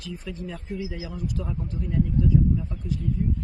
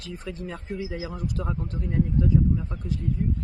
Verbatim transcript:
J'ai eu Freddie Mercury, d'ailleurs un jour je te raconterai une anecdote, la première fois que je l'ai vu.